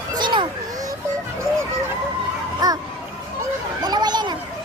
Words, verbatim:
Sino? Oh. Dalawa yan ah.